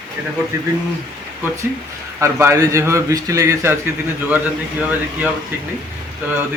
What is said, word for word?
এটা করে টিফিন করছি। আর বাইরে যেভাবে বৃষ্টি লেগেছে আজকের দিনে জোগাড় জানতে কীভাবে যে কী হবে ঠিক নেই। তো